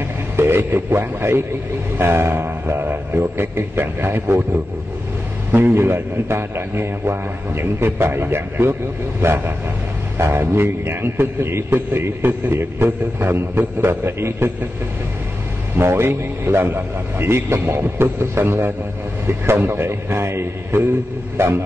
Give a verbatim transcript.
để cho quán thấy à, là được cái cái trạng thái vô thường. Như là chúng ta đã nghe qua những cái bài giảng trước là à, như nhãn thức, nhĩ thức, tỷ thức, thiệt thức, thân thức và ý thức. Mỗi lần chỉ có một thức sanh lên thì không thể hai thứ tâm